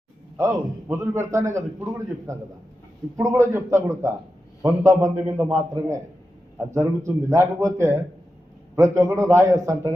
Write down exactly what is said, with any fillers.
మొదలు పెడతానే కదా, ఇప్పుడు కూడా చెప్తా కదా, ఇప్పుడు కూడా చెప్తా కూడా కొంతమంది మీద మాత్రమే అది జరుగుతుంది. లేకపోతే ప్రతి ఒక్కరు రాయేస్తా